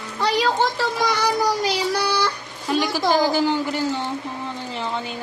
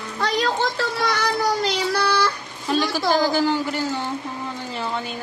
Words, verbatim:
Ayoko ito maano, Mema. Ang likot talaga ng green, no? Ang ano niya, kanina